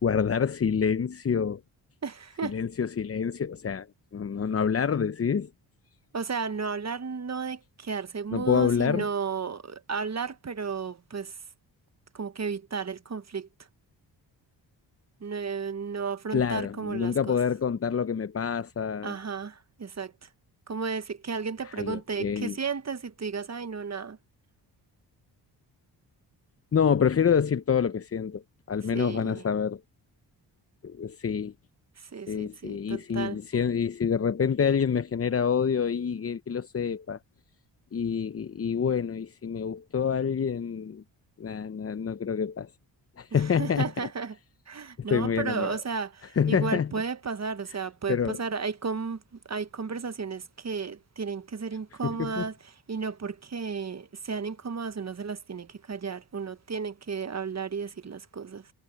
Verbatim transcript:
guardar silencio, silencio, silencio, o sea, no, no hablar, decís, O sea, no hablar, no de quedarse no puedo mudo, hablar. sino hablar, pero pues como que evitar el conflicto, no, no afrontar Claro, como las nunca poder cosas. contar lo que me pasa. Ajá, exacto. Como decir que alguien te Ay, pregunte qué ok. sientes y tú digas, ay, no, nada. No, prefiero decir todo lo que siento. Al menos van a Sí, saber. Sí, sí, sí, sí, sí. sí, Y si, total. si- y si de repente alguien me genera odio y que, que lo sepa. Y, y bueno, y si me gustó alguien, nah, nah, no creo que pase. Estoy No, muy pero, o enamorado. sea, igual puede pasar, o sea, puede Pero pasar, hay con, hay conversaciones que tienen que ser incómodas y no porque sean incómodas uno se las tiene que callar, uno tiene que hablar y decir las cosas.